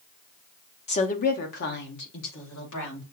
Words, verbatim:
So the river climbed into the little brown